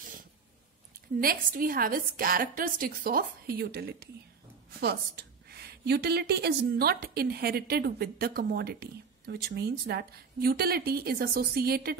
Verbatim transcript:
Next we have is characteristics of utility. First, utility is not inherited with the commodity, which means that utility is associated